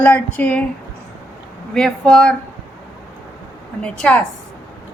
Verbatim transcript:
Salad છે, wafer અને છાશ.